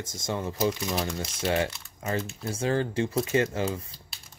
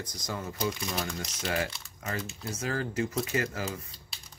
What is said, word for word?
To some of the Pokemon in this set. Are, is there a duplicate of